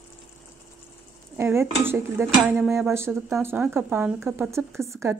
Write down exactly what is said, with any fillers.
Evet, bu şekilde kaynamaya başladıktan sonra kapağını kapatıp kısık